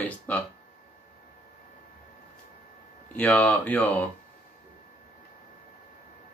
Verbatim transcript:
Ja joo.